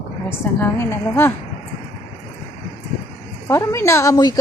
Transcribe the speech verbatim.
Lakas ng hangin, aloha. Parang may naamoy ka.